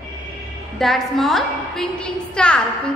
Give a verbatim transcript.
That small twinkling star.